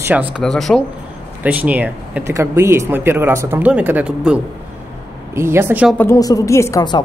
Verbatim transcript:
Сейчас, когда зашел, точнее, это как бы есть мой первый раз в этом доме, когда я тут был. И я сначала подумал, что тут есть консоль.